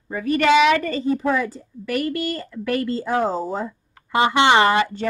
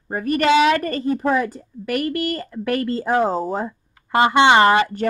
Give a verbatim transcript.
Ravidad, he put baby, baby O. Haha,